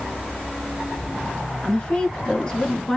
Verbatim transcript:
I'm afraid those wouldn't quite